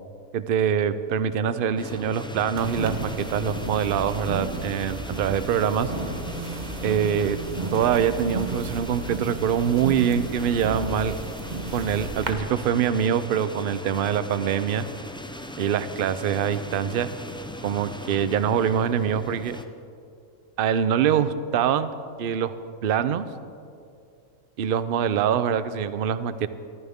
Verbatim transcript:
que te permitían hacer el diseño de los planos y las maquetas, los modelados, ¿verdad? En- a través de programas. Eh, todavía tenía un profesor en concreto, recuerdo muy bien que me llevaba mal con él. Al principio fue mi amigo, pero con el tema de la pandemia y las clases a distancia, como que ya nos volvimos enemigos porque a él no le gustaban que los planos y los modelados, ¿verdad? Que se ven como las maquetas